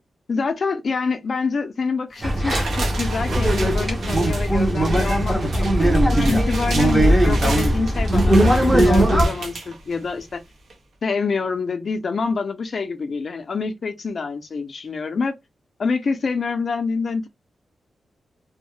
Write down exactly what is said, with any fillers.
Zaten yani bence senin bakış açın çok güzel geliyor. Böyle tanıyor ve gözlemliyor. Hani biri böyle söylediğin şey bana ya da işte sevmiyorum dediği zaman bana bu şey gibi geliyor. Hani Amerika için de aynı şeyi düşünüyorum hep. Amerika'yı sevmiyorum dendiğinde